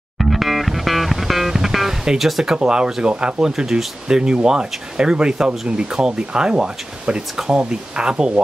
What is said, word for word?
Hey, just a couple hours ago, Apple introduced their new watch. Everybody thought it was going to be called the iWatch, but it's called the Apple Watch.